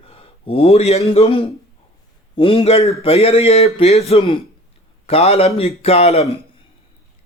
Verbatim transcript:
ஊர் எங்கும் உங்கள் பெயரையே பேசும் காலம் இக்காலம்.